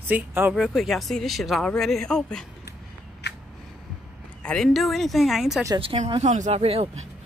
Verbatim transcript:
See, oh, real quick, y'all see this shit's already open. I didn't do anything. I ain't touched it. I just came around the corner. It's already open.